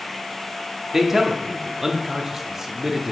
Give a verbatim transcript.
They tell him he unconsciously submitted to